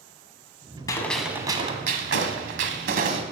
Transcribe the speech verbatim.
(no speech)